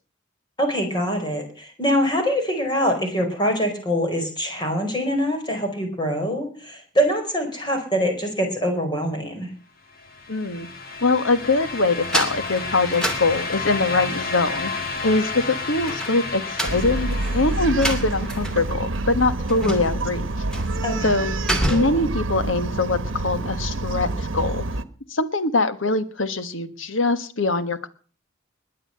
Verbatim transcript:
Okay, got it. Now, how do you figure out if your project goal is challenging enough to help you grow, but not so tough that it just gets overwhelming? Mm. Well, a good way to tell if your project goal is in the right zone is if it feels both exciting and a little bit uncomfortable, but not totally out of reach. So, Okay. many people aim for what's called a stretch goal, something that really pushes you just beyond your